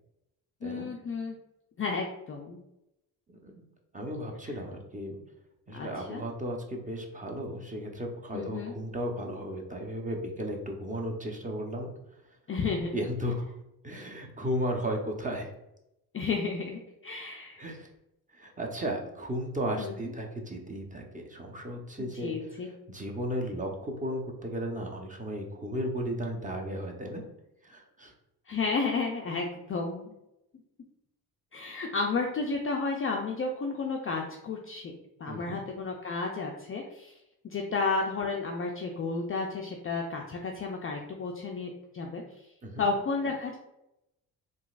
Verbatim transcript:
তাই না? হুম, হুম। হ্যাঁ, একদম। উম আমিও ভাবছিলাম আরকি আসলে আচ্ছা। আবহাওয়া তো আজকে বেশ ভালো। সেক্ষেত্রে হুম, হয়তোবা হুম। ঘুমটাও ভালো হবে। তাই ভেবে বিকেলে একটু ঘুমানোর চেষ্টা করলাম। কিন্তু ঘুম আর হয় কোথায়? আচ্ছা, ঘুম তো হুম। আসতেই থাকে, যেতেই থাকে। সমস্যা হচ্ছে যে জি, জি। জীবনের লক্ষ্য পূরণ করতে গেলে না অনেক সময় এই ঘুমের বলিদানটা আগে হয়, তাই না? হ্যাঁ, হ্যাঁ, একদম। আমার তো যেটা হয় যে আমি যখন কোনো কাজ করছি বা হুম, আমার হুম, হাতে কোনো কাজ আছে, যেটা ধরেন আমার যে গোলটা আছে সেটার কাছাকাছি আমাকে আরেকটু পৌঁছে নিয়ে যাবে। হুম, তখন দেখা